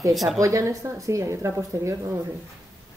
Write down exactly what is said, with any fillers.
¿Que se apoya en esta? Sí, hay otra posterior, vamos a ver.